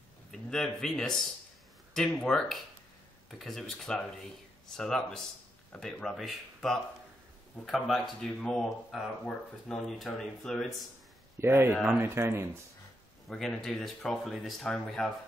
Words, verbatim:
The Venus didn't work because it was cloudy, so that was a bit rubbish, but we'll come back to do more uh, work with non-Newtonian fluids. Yay, uh, non-Newtonians. We're going to do this properly this time. We have